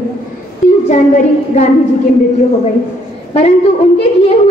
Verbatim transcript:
तीस जनवरी गांधी जी की मृत्यु हो गई, परंतु उनके किए हुए